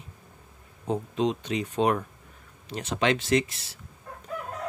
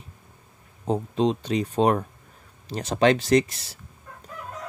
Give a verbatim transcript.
o two, three, four. Nya sa five, six